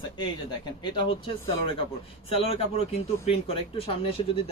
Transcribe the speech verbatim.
এই যে দেখেন এটা হচ্ছে সালোয়ারের কাপড়, সালোয়ারের কাপড়ও কিন্তু প্রিন্ট করা। একটু সামনে এসে যদি